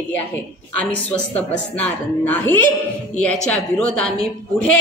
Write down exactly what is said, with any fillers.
आहे. आम्ही स्वस्थ बसणार नाही, याच्या विरोधात आम्ही पुढे